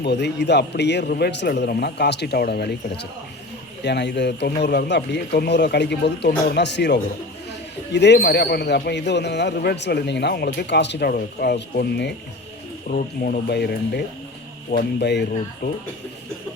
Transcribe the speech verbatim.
போது இது அப்படியே ரிவர்ஸில் எழுதுனோம்னா காஸ் தீட்டாவோட வேல்யூ கிடச்சிடும். ஏன்னா இது தொண்ணூறுலேருந்து அப்படியே தொண்ணூறை கழிக்கும் போது தொண்ணூறுனா ஜீரோ வரும். இதே மாதிரி அப்போ அப்போ இது வந்து என்னன்னா ரிவர்ஸில் எழுதிங்கன்னா உங்களுக்கு காஸ் தீட்டாவோட ஒன்று ரூட் மூணு பை ரெண்டு ஒன் பை ரூட் டூ